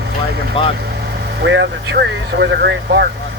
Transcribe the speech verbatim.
Flag and box. We have the trees with a green bark on.